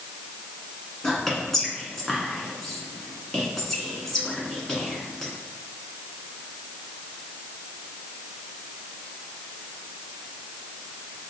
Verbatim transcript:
Look into its eyes. It sees what we can't.